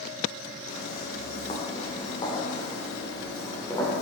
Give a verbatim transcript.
(no speech)